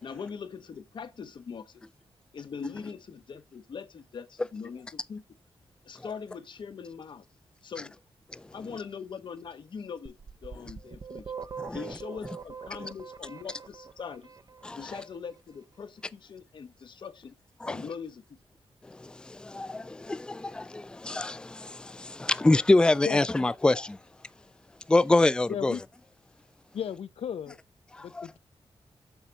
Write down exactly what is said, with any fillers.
Now, when we look into the practice of Marxism, it's been leading to the death, it's led to the deaths of millions of people, starting with Chairman Mao. So I want to know whether or not you know the, the, um, the information. Can you show us a communist or Marxist society which has led to the persecution and destruction of millions of people? You still haven't answered my question. Go, go ahead, Elder. Yeah, go ahead. We, yeah, we could, but the,